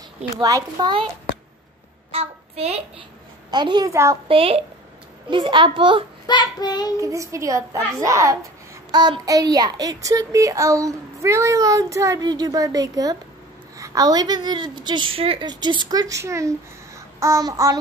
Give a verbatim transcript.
You like my outfit and his outfit. This apple. Give this video a thumbs up. Um, and yeah, it took me a really long time to do my makeup. I'll leave it in the description um, on